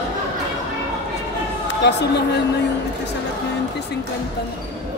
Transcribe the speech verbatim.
Kaso mahal na yung ito sa lahat ngayon, fifty na.